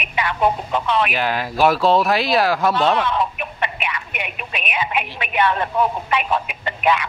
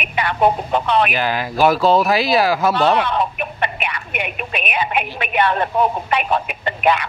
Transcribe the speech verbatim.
Nào cô cũng có coi. Dạ, rồi cô thấy cô hôm bữa mà một chút tình cảm về chú Nghĩa, thì bây giờ là cô cũng thấy có chút tình cảm.